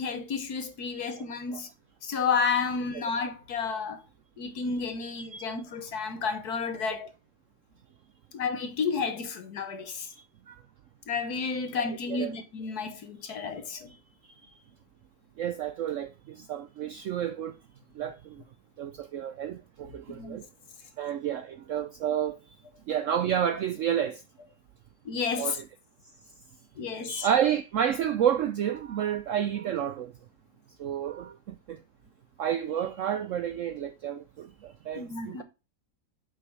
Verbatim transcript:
health issues previous months, so I am not uh, eating any junk foods. I am controlled that I'm eating healthy food nowadays. I will continue that in my future also. Yes, I told like if some wish you a good luck in terms of your health, hope it goes well. Yes. And yeah, in terms of yeah, now you have at least realized what Yes. it is. Yes. I myself go to gym, but I eat a lot also. So I work hard, but again, like junk food sometimes. Yeah.